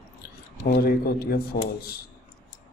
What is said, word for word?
और एक होती है फॉल्स।